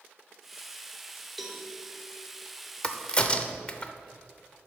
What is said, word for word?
(no speech)